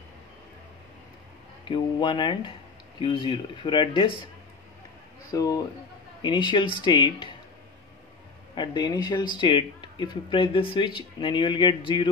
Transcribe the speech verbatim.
Q one and Q zero. If you write this, so initial state, at the initial state, if you press the switch, then you will get zero